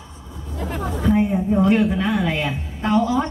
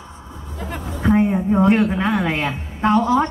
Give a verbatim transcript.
ใครอ่ะพี่ออสชื่อคณะอะไรอ่ะเตาออส